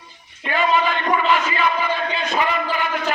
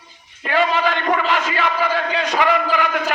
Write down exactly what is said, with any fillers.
কেউ মাদারীপুরবাসী আপনাদেরকে স্মরণ করাতে চাই।